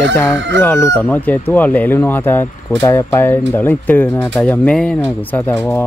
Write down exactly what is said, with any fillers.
cha ưa lúc đó nó chơi tua lẻ luôn nó ta cụ ta bay đỡ lên từ nè ta giờ mé nè cụ sao ta